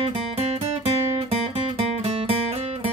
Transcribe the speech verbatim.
(no speech)